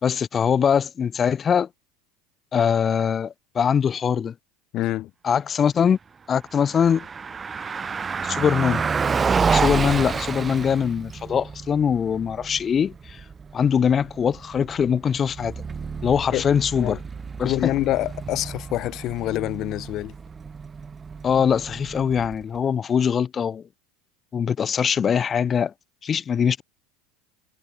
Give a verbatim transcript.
بس فهو بقى من ساعتها آه بقى عنده الحوار ده. امم. عكس مثلا عكس مثلا سوبرمان. سوبرمان لا سوبرمان جاي من الفضاء اصلا وما اعرفش ايه، وعنده جميع القوات الخارقه اللي ممكن تشوفها في حياتك، اللي هو حرفيا سوبر. سوبرمان ده اسخف واحد فيهم غالبا بالنسبه لي. اه لا سخيف قوي يعني، اللي هو ما فيهوش غلطه و- وما بيتاثرش باي حاجه. مفيش، ما دي مش